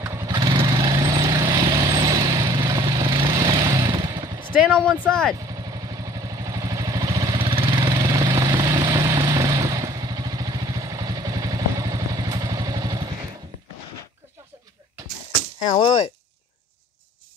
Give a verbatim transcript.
Stand on one side. Hang on, wait, wait.